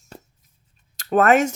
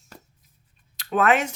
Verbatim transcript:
Why is